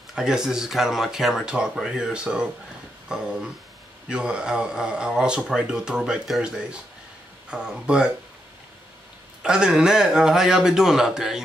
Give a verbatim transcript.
I guess this is kind of my camera talk right here. So um, you'll I'll, I'll also probably do a Throwback Thursdays. Um, but other than that, uh, how y'all been doing out there? You